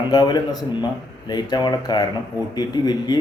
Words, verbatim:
കാങ്കാവൽ എന്ന cinema late ആവാനുള്ള കാരണം ഒ ടി ടി വലിയ